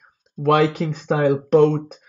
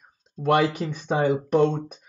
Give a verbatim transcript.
Viking style boat